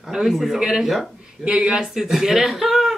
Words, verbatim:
Are we still together? Yeah. Yeah, you guys still together?